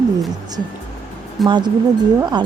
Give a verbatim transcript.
দিয়ে দিচ্ছি। মাছগুলো দিয়েও আর